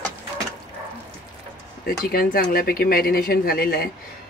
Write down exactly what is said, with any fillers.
ते चिकन चांगल्यापैकी मॅरिनेशन झालेलं आहे.